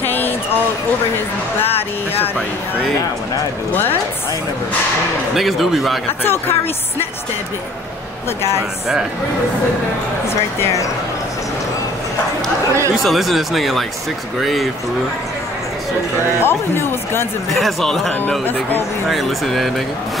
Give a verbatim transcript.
pains all over his body. That shit face. Nah, when I do what? I ain't never niggas do be rocking. I told Kyrie snatch that bit. Look, guys. He's right there. We used to listen to this nigga in like sixth grade, fool. Shit crazy. All we knew was Guns and Roses. That's all I know, That's nigga. I ain't listening to that nigga.